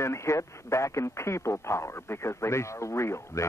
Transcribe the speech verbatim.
and hits back in people power because they, they are real. They